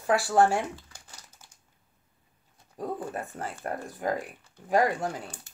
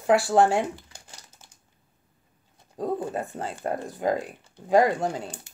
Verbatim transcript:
fresh lemon. Ooh, that's nice. That is very, very lemony.